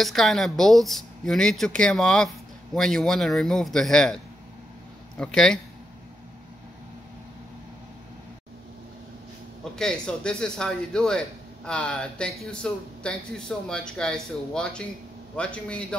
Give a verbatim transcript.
This kind of bolts you need to come off when you want to remove the head. Okay? Okay, so this is how you do it. Uh, thank you so thank you so much, guys, for watching watching me. Don't